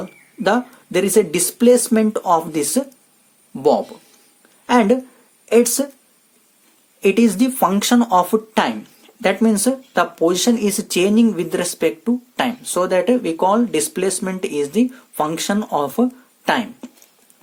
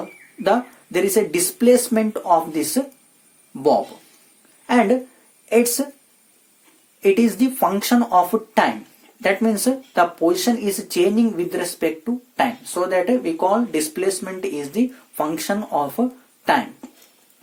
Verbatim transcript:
the there is a displacement of this bob, and it's it is the function of time. That means the position is changing with respect to time, so that we call displacement is the function of time.